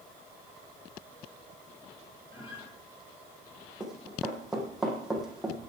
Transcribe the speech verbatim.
(no speech)